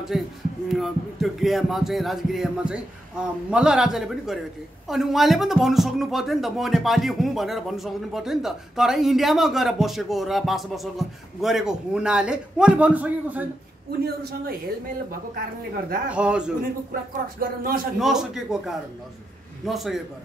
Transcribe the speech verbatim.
चाहिँ त्यो गृहमा चाहिँ राजगृहमा चाहिँ मल्ल राजाले पनि गरेको थिए। अनि उहाँले पनि त भन्नु सक्नु पर्थ्यो नि त, म नेपाली हुँ भनेर भन्नु सक्नु पर्थ्यो नि त। तर इन्डियामा गएर बसेको र बसोबास गरेको हुनाले उहाँले भन्नु सकेको छैन। उनीहरूसँग हेलमेल भएको कारणले गर्दा हजुर उनीहरूको कुरा क्रस गर्न नसकेको नसकेको कारण हजुर नसकेको